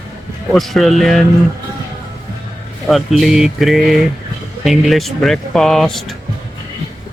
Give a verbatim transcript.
Australian early grey English breakfast.